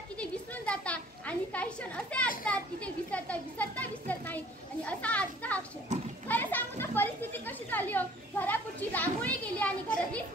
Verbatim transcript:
की ते विसरून जातात आणि काही क्षण असे असतात की ते विसरता विसरता विसरत नाही आणि असा आजचा हा क्षण. खरं सांगू तर परिस्थिती कशी झाली हो, घरापुढची रांगोळी गेली आणि घरातली